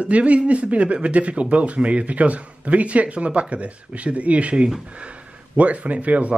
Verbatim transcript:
The reason this has been a bit of a difficult build for me is because the V T X on the back of this, which is the Eachine, works when it feels like